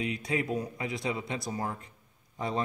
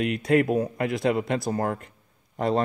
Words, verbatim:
the table, I just have a pencil mark. I line